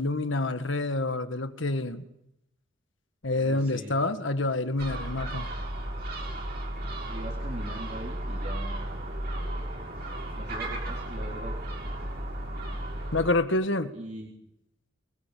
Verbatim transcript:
iluminado alrededor de lo que, eh, de Sí, donde sí. estabas, ayuda a iluminar el mapa. Ibas caminando ahí y ya hacía lo que casi, la verdad. Me acuerdo que se- Y